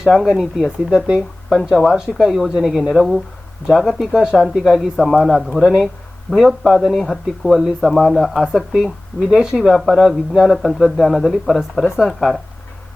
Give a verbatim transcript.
ಶಾಂಘ ನೀತಿಯ ಸಿದ್ಧತೆ, ಪಂಚವಾರ್ಷಿಕ ಯೋಜನೆಗೆ ನೆರವು, ಜಾಗತಿಕ ಶಾಂತಿಗಾಗಿ ಸಮಾನ ಧೋರಣೆ, ಭಯೋತ್ಪಾದನೆ ಹತ್ತಿಕ್ಕುವಲ್ಲಿ ಸಮಾನ ಆಸಕ್ತಿ, ವಿದೇಶಿ ವ್ಯಾಪಾರ, ವಿಜ್ಞಾನ ತಂತ್ರಜ್ಞಾನದಲ್ಲಿ ಪರಸ್ಪರ ಸಹಕಾರ.